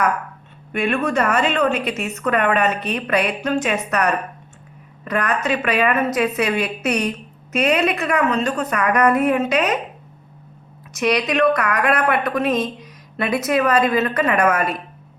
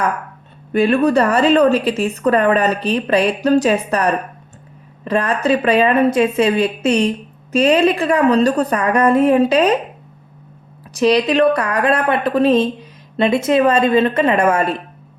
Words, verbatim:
వెలుగుదారిలోనికి తీసుకురావడానికి ప్రయత్నం చేస్తారు. రాత్రి ప్రయాణం చేసే వ్యక్తి తేలికగా ముందుకు సాగాలి అంటే చేతిలో కాగడా పట్టుకుని నడిచేవారి వెనుక నడవాలి.